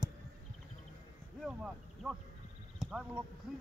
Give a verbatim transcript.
Ilma, još, daj mu loptu,